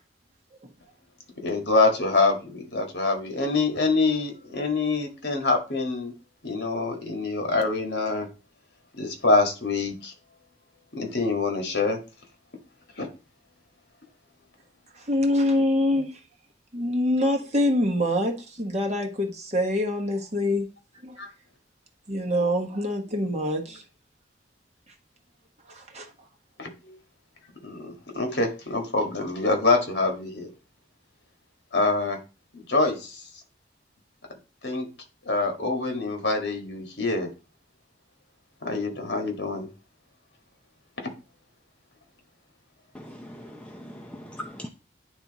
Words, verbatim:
We're glad to have you. We're glad to have you. Any any anything happen, you know, in your arena this past week? Anything you want to share? Mm, nothing much that I could say, honestly. You know, nothing much. Mm, okay, no problem. We are glad to have you here. Uh, Joyce, I think uh, Owen invited you here. How you do, How you doing?